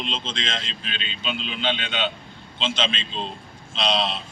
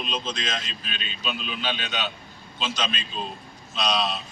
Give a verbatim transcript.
కొద్దిగా మీరు ఇబ్బందులు ఉన్నా లేదా కొంత మీకు